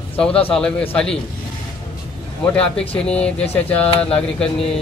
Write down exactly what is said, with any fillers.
चौदा साला साली मोठ्या अपेक्षेने देशाच्या नागरिकांनी